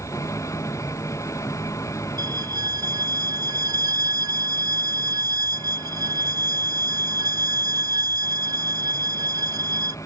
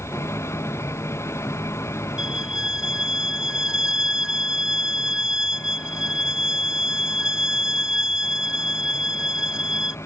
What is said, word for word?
(no speech)